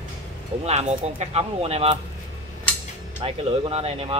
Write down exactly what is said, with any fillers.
Cũng là một con cắt ống luôn anh em ơi. Đây cái lưỡi của nó đây anh em ơi.